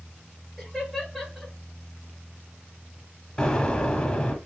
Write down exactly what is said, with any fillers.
(no speech)